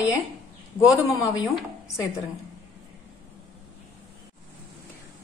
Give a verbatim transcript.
கோதுமை மாவையும் சேர்த்துருங்க.